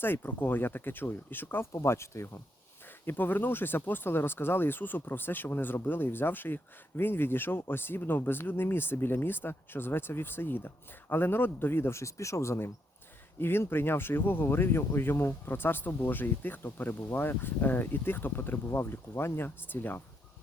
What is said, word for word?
цей, про кого я таке чую, і шукав побачити його. І, повернувшись, апостоли розказали Ісусу про все, що вони зробили, і, взявши їх, він відійшов осібно в безлюдне місце біля міста, що зветься Вівсаїда. Але народ, довідавшись, пішов за ним. І він, прийнявши його, говорив йому про Царство Боже і тих, хто перебуває, і тих, хто потребував лікування, зціляв.